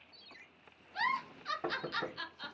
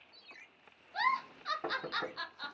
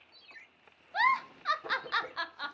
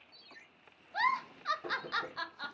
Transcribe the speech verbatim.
(no speech)